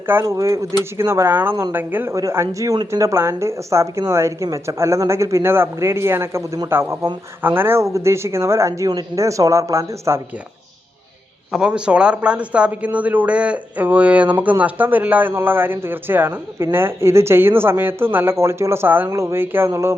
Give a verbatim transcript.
എടുക്കാൻ ഉദ്ദേശിക്കുന്നവരാണെന്നുണ്ടെങ്കിൽ ഒരു അഞ്ച് യൂണിറ്റിൻ്റെ പ്ലാന്റ് സ്ഥാപിക്കുന്നതായിരിക്കും മെച്ചം. അല്ലെന്നുണ്ടെങ്കിൽ പിന്നെ അത് അപ്ഗ്രേഡ് ചെയ്യാനൊക്കെ ബുദ്ധിമുട്ടാവും. അപ്പം അങ്ങനെ ഉദ്ദേശിക്കുന്നവർ അഞ്ച് യൂണിറ്റിൻ്റെ സോളാർ പ്ലാന്റ് സ്ഥാപിക്കുക. അപ്പം സോളാർ പ്ലാന്റ് സ്ഥാപിക്കുന്നതിലൂടെ നമുക്ക് നഷ്ടം വരില്ല എന്നുള്ള കാര്യം തീർച്ചയാണ്. പിന്നെ ഇത് ചെയ്യുന്ന സമയത്ത് നല്ല ക്വാളിറ്റിയുള്ള സാധനങ്ങൾ ഉപയോഗിക്കുക എന്നുള്ളത്